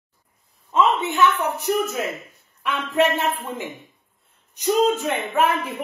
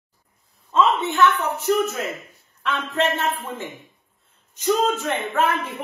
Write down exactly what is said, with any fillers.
On behalf of children and pregnant women, children round the